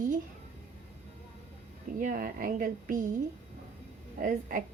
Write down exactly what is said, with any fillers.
here angle P is